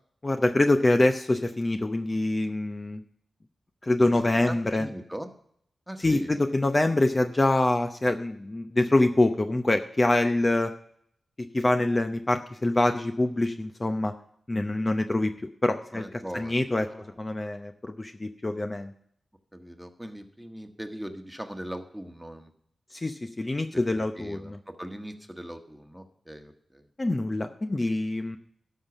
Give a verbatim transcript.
Guarda, credo che adesso sia finito, quindi, mhmm, credo Già novembre. finito? Ah Sì, sì? credo che novembre sia già sia mhmm, ne trovi poche o comunque chi ha il chi chi va nel nei parchi selvatici pubblici, insomma, ne non non ne trovi più. Però se hai Non il ne trovi. castagneto, ecco, Ah, secondo me produci di più ovviamente. ho capito. Quindi i primi periodi, diciamo, dell'autunno Sì, sì, sì, l'inizio effettiva dell'autunno. proprio l'inizio dell'autunno. Okay, okay. E nulla, quindi, mhmm